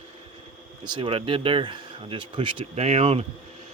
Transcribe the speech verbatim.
You see what I did there? I just pushed it down